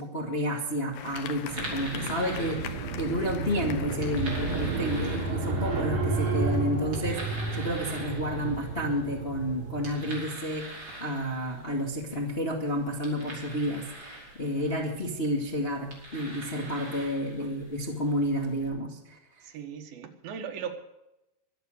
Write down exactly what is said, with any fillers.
un poco reacia a abrirse, como que sabe que, que dura un tiempo ese vínculo, ¿viste? Y son pocos los que se quedan, entonces yo creo que se resguardan bastante con, con abrirse a, a los extranjeros que van pasando por sus vidas. Eh, era difícil llegar y, y ser parte de, de, de su comunidad, digamos. Sí, sí. No, y lo, y lo